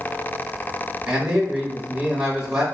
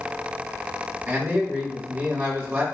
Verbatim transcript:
And they agreed with me, and I was glad